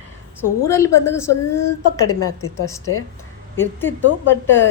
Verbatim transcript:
So ಊರಲ್ಲಿ ಬಂದಾಗ ಸ್ವಲ್ಪ ಕಡಿಮೆ ಆಗ್ತಿತ್ತು ಅಷ್ಟೇ, ಇರ್ತಿತ್ತು. ಬಟ್